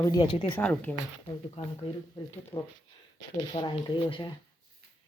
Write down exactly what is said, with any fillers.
વિડીયા જોઈ તે સારું કહેવાય. દુકાન કર્યું ફરી થોડોક ફેરફાર અહીં કર્યો છે.